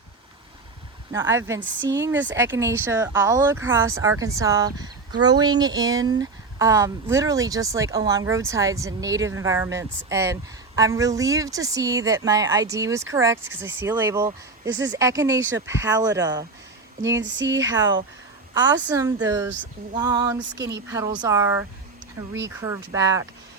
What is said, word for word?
Now, I've been seeing this echinacea all across Arkansas, growing in um, literally just like along roadsides and native environments. And I'm relieved to see that my I D was correct because I see a label. This is Echinacea pallida. And you can see how awesome those long, skinny petals are, kind of recurved back.